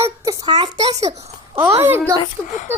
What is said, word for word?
Fast. Oh, my gosh,